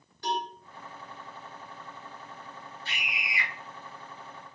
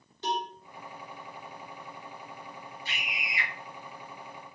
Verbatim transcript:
(no speech)